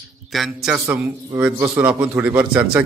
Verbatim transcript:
त्यांच्या समवेत बसून आपण थोडीफार चर्चा